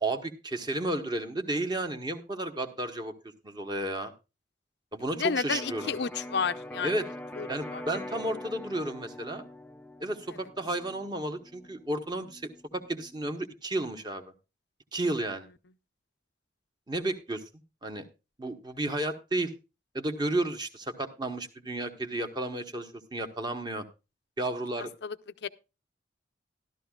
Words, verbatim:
Abi keselim öldürelim de değil yani. Niye bu kadar gaddarca bakıyorsunuz olaya ya? Ya buna Bir de çok neden iki şaşırıyorum. uç var yani? Evet. iki uç Yani var. ben tam ortada duruyorum mesela. Evet, sokakta hayvan olmamalı. Çünkü ortalama bir se- sokak kedisinin ömrü iki yılmış abi. iki yıl yani. Ne bekliyorsun? Hani bu, bu bir hayat değil. Ya da görüyoruz işte sakatlanmış bir dünya kedi yakalamaya çalışıyorsun, yakalanmıyor. Yavrular Hastalıklı kedi